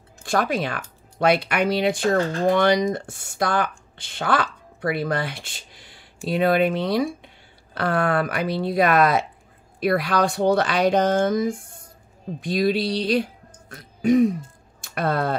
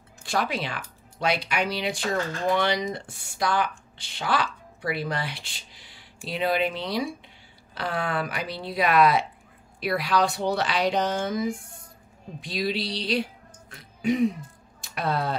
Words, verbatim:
shopping app. Like, I mean, it's your one-stop shop, pretty much. You know what I mean? Um, I mean, you got your household items, beauty, uh,